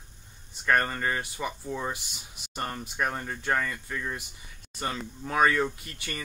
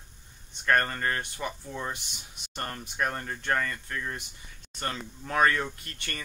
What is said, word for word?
Skylander Swap Force, some Skylander Giant figures, some Mario keychains